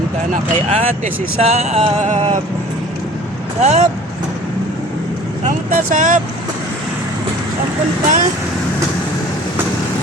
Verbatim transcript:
Punta na kay ate si Saab. Saab? Saan punta, Saab? Saan punta?